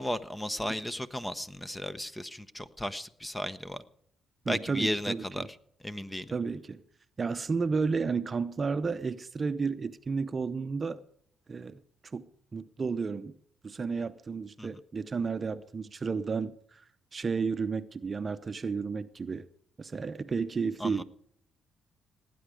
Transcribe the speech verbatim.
var ama sahile sokamazsın mesela bisikleti çünkü çok taşlık bir sahili var. Ya, Belki bir tabii ki yerine tabii ki. kadar emin değilim. Tabii ki. Ya aslında böyle yani kamplarda ekstra bir etkinlik olduğunda e, çok mutlu oluyorum. Bu sene yaptığımız Hı işte hı. geçenlerde yaptığımız Çıralı'dan şeye yürümek gibi, Yanartaş'a yürümek gibi. Mesela epey keyifli. Anladım.